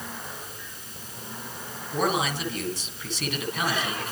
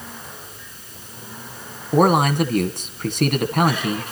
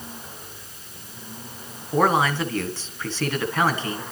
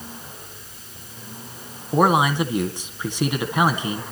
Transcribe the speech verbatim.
Four lines of Utes preceded a palanquin